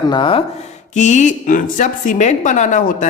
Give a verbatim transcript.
कि जब सीमेंट बनाना होता